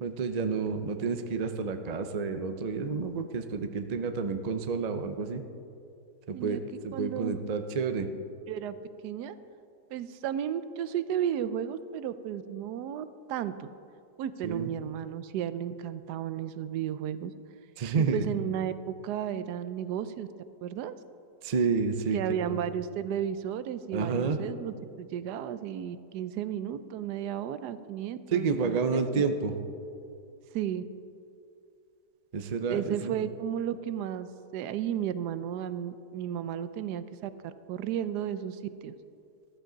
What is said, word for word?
Entonces ya no, no tienes que ir hasta la casa del otro y eso no, porque después de que él tenga también consola o algo así, se Mira puede, que se puede cuando conectar chévere. yo era pequeña, pues también yo soy de videojuegos, pero pues no tanto. Uy, pero mi Sí. hermano sí a él le encantaban esos videojuegos. Y pues en una época eran negocios, ¿te acuerdas? Sí, sí, Que habían claro. varios televisores y varios Ajá. Xbox y tú llegabas y quince minutos, media hora, Sí, que quinientos cien pagaban al pesos. tiempo. Sí, Ese era, ese ese. fue como lo que más, eh, ahí mi hermano, a mí- mi mamá lo tenía que sacar corriendo de esos sitios.